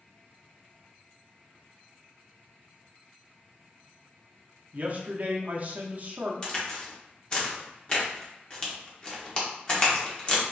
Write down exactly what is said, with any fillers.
Yesterday, I sent a search